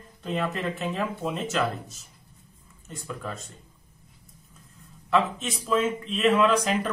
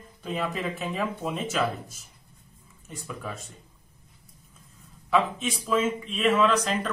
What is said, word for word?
तो यहाँ पे रखेंगे हम पौने चार इंच, इस प्रकार से। अब इस पॉइंट, ये हमारा सेंटर